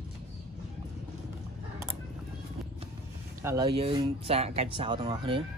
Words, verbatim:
là lời dương xa cách sao thằng ngọt nữa